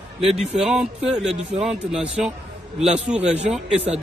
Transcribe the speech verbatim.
les différentes, les différentes nations de la sous-région et sa